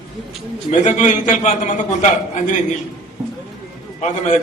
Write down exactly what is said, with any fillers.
మెదక్లో యువతల ప్రాంతం అంతా కొంత అందినాయి నీళ్లు పాత మెదక్